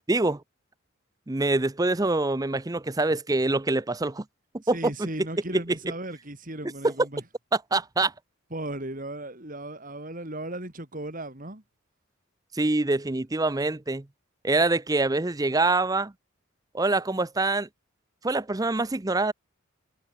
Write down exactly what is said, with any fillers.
Digo, me, después de eso me imagino que sabes que lo que le pasó al juego. Sí, sí, no quiero ni saber qué hicieron con el compañero. Pobre, lo, lo- ahora lo habrán hecho cobrar, ¿no? Sí, definitivamente. Era de que a veces llegaba, hola, ¿cómo están? Fue la persona más ignorada.